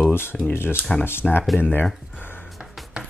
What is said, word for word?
and you just kind of snap it in there.